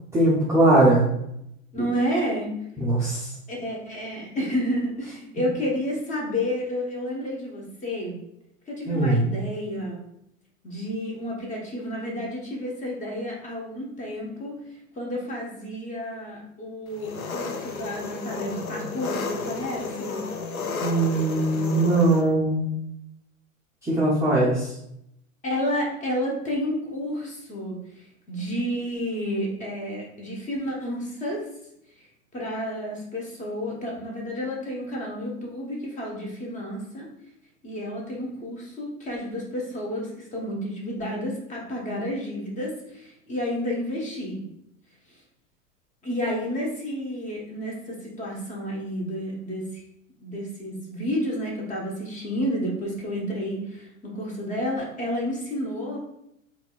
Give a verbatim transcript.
Tempo, Clara. não é? Nossa. É, eu queria saber, eu, eu lembrei de você, porque eu tive uma Hum, ideia de um aplicativo. Na verdade, eu tive essa ideia há algum tempo, quando eu fazia o curso da, da Talento Parkour, você conhece? hum, não. O que que ela faz? Ela, ela tem um curso de, é, de finanças para as pessoas. tá, Na verdade, ela tem um canal no YouTube que fala de finança e ela tem um curso que ajuda as pessoas que estão muito endividadas a pagar as dívidas e ainda investir. E aí, nesse, nessa situação aí de- desse, desses vídeos, né, que eu estava assistindo, e depois que eu entrei no curso dela, ela ensinou